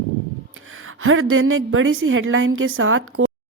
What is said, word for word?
हर दिन एक बड़ी सी हेडलाइन के साथ